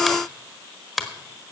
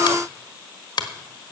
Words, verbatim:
(no speech)